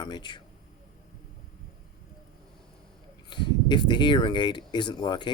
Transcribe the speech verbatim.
damage. If the hearing aid isn't working,